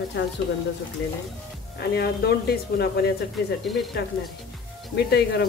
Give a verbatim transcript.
छान सुगंध सुटलेला आहे आणि दोन टीस्पून आपण या चटणीसाठी मीठ टाकणार आहे. मीठही गरम